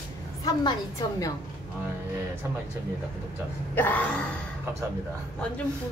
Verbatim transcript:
삼만 이천 명. 아, 예, 삼만 이천 명이다 구독자. 야. 감사합니다. 완전